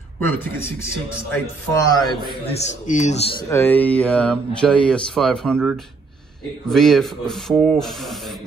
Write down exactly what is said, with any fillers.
We have a ticket six six eight five. This is a um, J S five hundred V F four